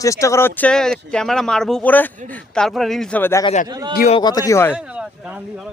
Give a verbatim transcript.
চেষ্টা করা হচ্ছে ক্যামেরা মারবো উপরে, তারপরে রিলস হবে, দেখা যাক কি কত কি হয়।